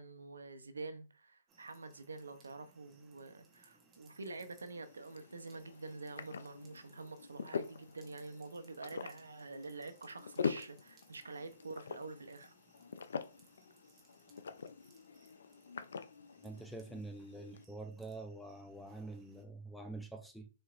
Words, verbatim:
وزيدان، محمد زيدان لو تعرفوا، وفي لعيبه تانية بتبقى ملتزمه جدا زي عمر مرموش ومحمد صلاح عادي جدا. يعني الموضوع بيبقى راجع للعيب كشخص مش مش كلاعب كوره في الاول وفي الاخر. انت شايف ان ال- الحوار ده هو هو عامل هو عامل شخصي